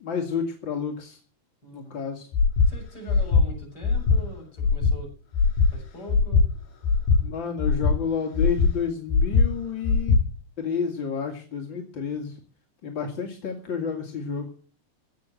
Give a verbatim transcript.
mais útil para Lux, no caso. Você, você joga LoL há muito tempo? Você começou faz pouco? Mano, eu jogo LoL desde dois mil e treze, eu acho, dois mil e treze. Tem bastante tempo que eu jogo esse jogo.